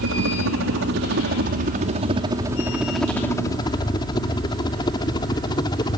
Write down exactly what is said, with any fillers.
(no speech)